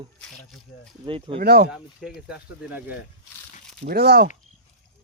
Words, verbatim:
যেই থই আমি নাও আমি থেকে গেছে আটটা দিন আগে ঘুরে যাও